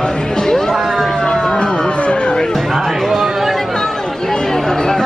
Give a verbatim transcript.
Wow.